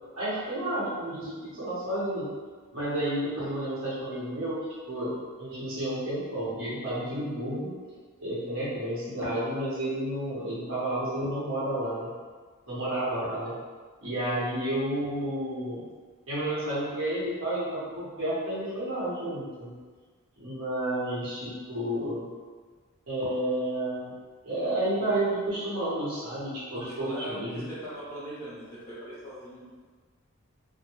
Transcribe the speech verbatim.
Acho que não, tipo, de ficção tá sozinho. Mas aí depois eu mandei mensagem pra um amigo meu que, tipo, a gente não se vê há um tempão. E ele tava em Friburgo, eh, que, né, que é a minha cidade, mas ele não. Ele tava lá, mas ele não mora lá, né? Não morava lá, né? E aí eu. Eu mandei mensagem pra ele e tal, ele tava por perto, aí ele foi lá junto. Mas, tipo. É. É, aí vai me acostumando, sabe? Tipo, Mas ficou tipo, mais não era uma coisa que você tava planejando, você foi pra ir sozinho.